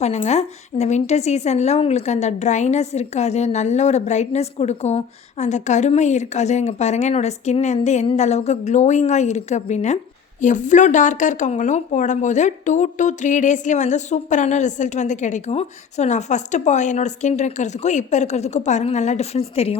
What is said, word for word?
பண்ணுங்கள். இந்த வின்டர் சீசனில் உங்களுக்கு அந்த ட்ரைனஸ் இருக்காது, நல்ல ஒரு பிரைட்னஸ் கொடுக்கும், அந்த கருமை இருக்காது. இங்கே பாருங்கள் என்னோடய ஸ்கின் வந்து எந்த அளவுக்கு க்ளோயிங்காக இருக்குது அப்படின்னு. எவ்வளோ டார்க்காக இருக்கவங்களும் போடும்போது டூ டு த்ரீ டேஸ்லேயே வந்து சூப்பரான ரிசல்ட் வந்து கிடைக்கும். ஸோ நான் ஃபஸ்ட்டு பா என்னோடய ஸ்கின் இருக்கிறதுக்கும் இப்போ இருக்கிறதுக்கும் பாருங்கள் நல்லா டிஃப்ரென்ஸ் தெரியும்.